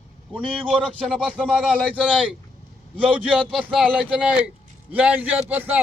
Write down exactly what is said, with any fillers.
कुणी गोरक्षणापासून मागं हलायचं नाही, लव जिहादपासून हलायचं नाही, लँड जिहादपासून